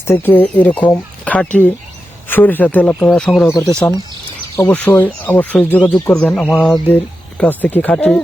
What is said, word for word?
থেকে এরকম খাঁটি সরিষা তেল আপনারা সংগ্রহ করতে চান অবশ্যই অবশ্যই যোগাযোগ করবেন আমাদের কাছ থেকে খাঁটি